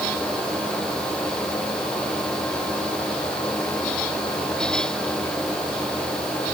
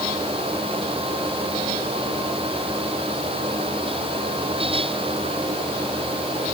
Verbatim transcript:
(no speech)